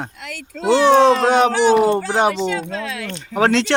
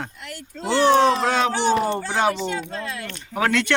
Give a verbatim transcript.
ও Bravo Bravo আবার নিচে